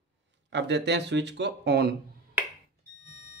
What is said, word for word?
अब देते हैं स्विच को ऑन।